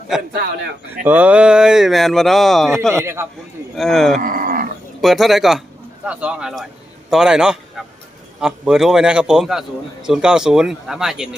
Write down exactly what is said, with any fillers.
เกินเจ้าแล้วเฮ้ยแมนมาเนาะดีเลยครับผมถือเออเปิดเท่าไหร่ก่อนเก้าสองอร่อยต่อได้เนาะครับอ่ะเบอร์โทรไปนะครับผมศูนย์เก้าศูนย์ สามห้าเจ็ดหนึ่ง